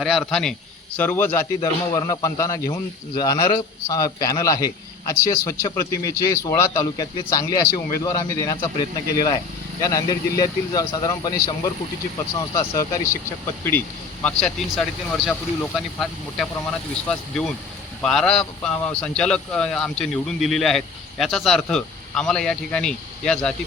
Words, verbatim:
खऱ्या अर्थाने सर्व जाती धर्म वर्ण पंथांना घेऊन जाणारं पॅनल आहे. अतिशय स्वच्छ प्रतिमेचे सोळा तालुक्यातले चांगले असे उमेदवार आम्ही देण्याचा प्रयत्न केलेला आहे. या नांदेड जिल्ह्यातील साधारणपणे शंभर कोटीची पतसंस्था सहकारी शिक्षक पतपिढी मागच्या तीन साडेतीन वर्षापूर्वी लोकांनी फार मोठ्या प्रमाणात विश्वास देऊन बारा संचालक आमचे निवडून दिलेले आहेत. याचाच अर्थ आम्हाला या ठिकाणी या जाती